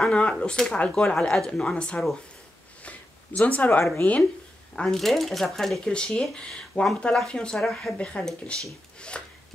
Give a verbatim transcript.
انا وصلت على الجول على قد انه انا صاروا بظن صاروا أربعين عندي اذا بخلي كل شيء، وعم بطلع فيهم صراحه بحب اخلي كل شيء.